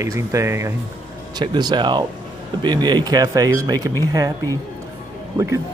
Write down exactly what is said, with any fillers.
amazing thing. Check this out. The Beignet Cafe is making me happy. Look at